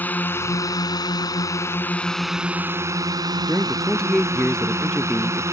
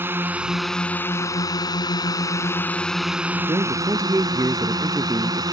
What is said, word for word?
During the twenty-eight years that have intervened between